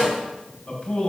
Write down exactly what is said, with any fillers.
a pool